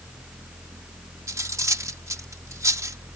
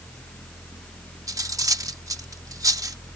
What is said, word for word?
(no speech)